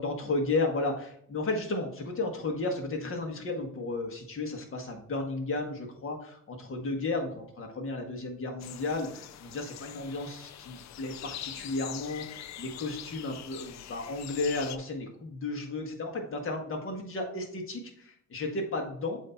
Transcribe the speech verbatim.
d'entre-guerres, voilà. Mais en fait, justement, ce côté entre-guerres, ce côté très industriel, donc pour, heu, situer, ça se passe à Birmingham, je crois, entre deux guerres, donc entre la première et la deuxième guerre mondiale. Donc déjà, c'est pas une ambiance qui me plaît particulièrement. Les costumes un peu, bah, anglais à l'ancienne, les coupes de cheveux et cetera. En fait, d'un ter d'un point de vue déjà esthétique, j'étais pas dedans.